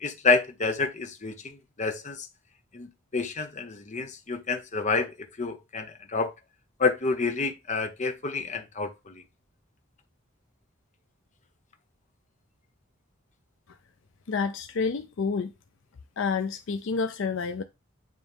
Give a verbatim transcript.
It's like the desert is reaching lessons in patience and resilience. You can survive if you can adopt, but you really uh, carefully and thoughtfully. That's really cool. And speaking of survival,